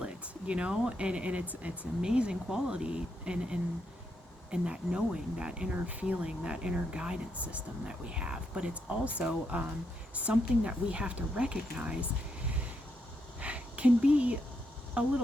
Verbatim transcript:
it, you know, and, and it's it's amazing quality in, in in that knowing, that inner feeling, that inner guidance system that we have. But it's also um, something that we have to recognize can be a little